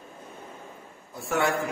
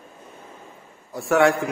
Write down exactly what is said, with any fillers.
असं आज